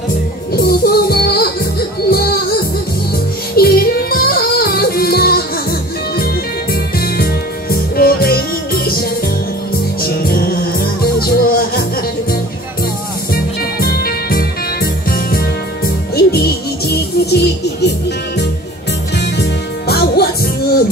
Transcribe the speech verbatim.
把我刺